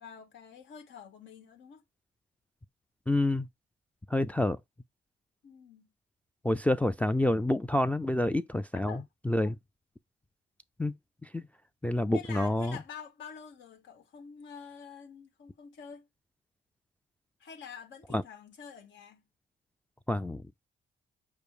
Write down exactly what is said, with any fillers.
vào cái hơi thở của mình nữa, đúng không? Ừm, hơi thở. Ừ. Hồi xưa thổi sáo nhiều bụng thon lắm, bây giờ ít thổi sáo, lười. Nên là Thế bụng là thế nó là bao bao lâu rồi cậu không ờ, không không chơi? Hay là vẫn thỉnh khoảng thoảng chơi ở nhà? khoảng